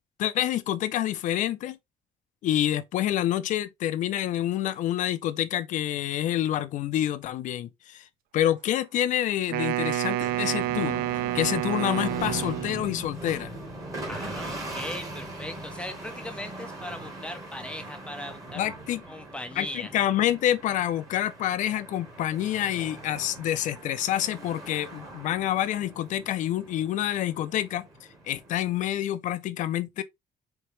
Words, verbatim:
tres discotecas diferentes y después en la noche terminan en una, una discoteca que es el Barcundido también. Pero ¿qué tiene de, de interesante ese tour? Que ese tour nada más es para solteros y solteras. Ok, perfecto. O sea, prácticamente es para buscar pareja, para buscar Práctic compañía. Prácticamente para buscar pareja, compañía y desestresarse porque van a varias discotecas y, un, y una de las discotecas está en medio prácticamente